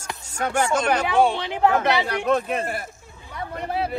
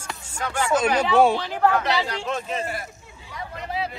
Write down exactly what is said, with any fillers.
Ça va,